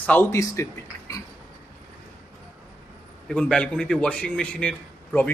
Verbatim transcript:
South ইস্টের দিকে। দেখুন ব্যালকনিতে ওয়াশিং মেশিনের